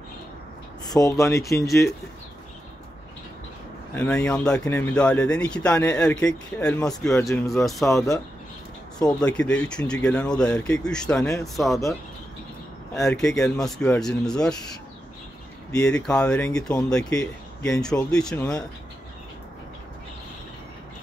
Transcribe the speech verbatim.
soldan ikinci hemen yandakine müdahale eden iki tane erkek elmas güvercinimiz var sağda. Soldaki de üçüncü gelen, o da erkek. Üç tane sağda erkek elmas güvercinimiz var. Diğeri kahverengi tondaki genç olduğu için ona